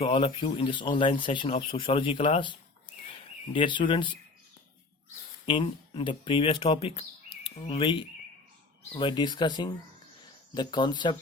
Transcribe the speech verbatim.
to all of you in this online session of sociology class. Dear students, in the previous topic we were discussing the concept